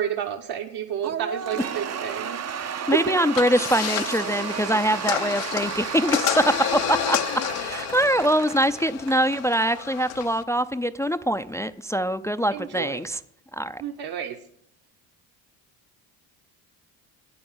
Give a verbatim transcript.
worried about upsetting people. All that right. is like a big thing. Maybe I'm British by nature then, because I have that way of thinking. So, all right. Well, it was nice getting to know you, but I actually have to log off and get to an appointment. So good luck Enjoy. with things. All right. No worries.